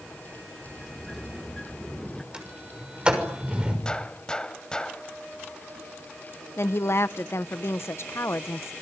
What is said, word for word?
Then he laughed at them for being such cowards and